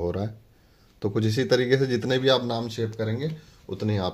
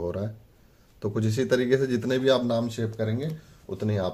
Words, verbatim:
हो रहा है। तो कुछ इसी तरीके से जितने भी आप नाम सेव करेंगे उतने आप